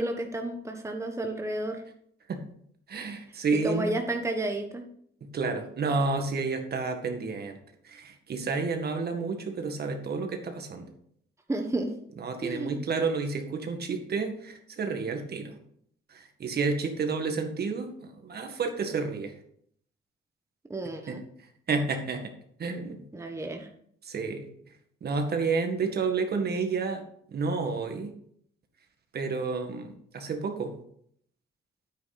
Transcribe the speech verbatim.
lo que estamos pasando a su alrededor. Y como ella Sí, están calladitas. claro. No, sí, ella está pendiente. Quizá ella no habla mucho, pero sabe todo lo que está pasando. No, tiene muy claro lo que si escucha un chiste, se ríe al tiro. Y si es chiste doble sentido, más fuerte se ríe. Mm, la vieja. Sí. No, está bien. De hecho, hablé con ella, no hoy, pero mm, hace poco.